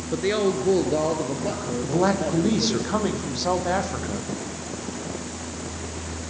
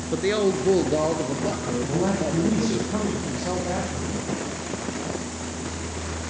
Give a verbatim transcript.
But the old bulldog of a butler. Black police are coming from South Africa.